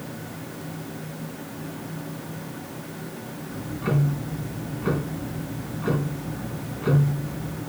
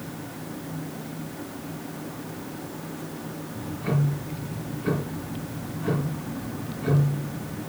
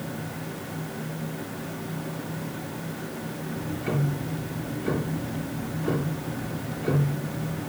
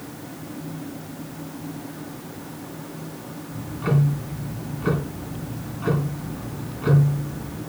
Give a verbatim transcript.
(no speech)